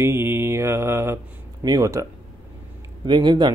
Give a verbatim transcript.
ഈ മീ കൊത്ത് ഇതിങ്ങനെ